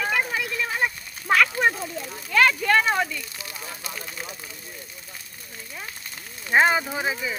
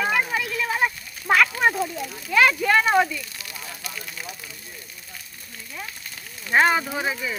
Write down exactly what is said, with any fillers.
হ্যাঁ ধরে গে